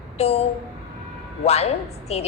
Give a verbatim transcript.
two, one.